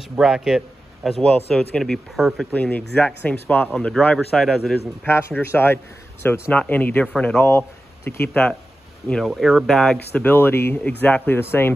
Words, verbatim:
bracket as well. So it's going to be perfectly in the exact same spot on the driver's side as it is on the passenger side. So it's not any different at all, to keep that, you know, airbag stability exactly the same.